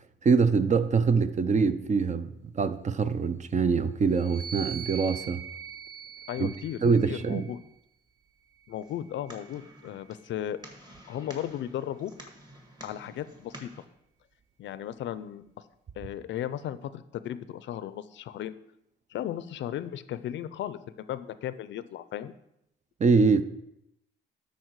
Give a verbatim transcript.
تقدر تد- تاخذ لك تدريب فيها بعد التخرج يعني، أو كذا، أو أثناء الدراسة. أيوه يمديك كتير تسوي ذا كتير الشيء. موجود. موجود اه موجود آه، بس آه، هم برضو بيدربوك على حاجات بسيطة. يعني مثلا أص- آه، هي مثلا فترة التدريب بتبقى شهر ونص شهرين. شهر ونص شهرين مش كافيين خالص ان مبنى كامل يطلع، فاهم؟ إي إي.